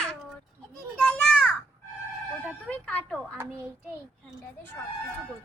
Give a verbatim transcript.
ওটা তুমি কাটো, আমি এইটা এইখানটাতে সব কিছু